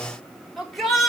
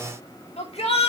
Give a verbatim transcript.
Oh God!